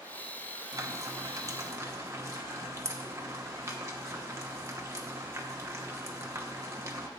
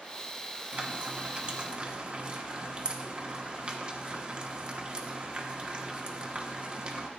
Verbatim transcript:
(no speech)